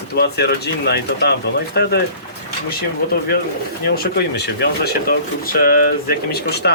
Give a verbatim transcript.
sytuacja rodzinna i to tamto. No i wtedy musimy, bo to nie oszukujmy się, wiąże się to kurczę z jakimiś kosztami.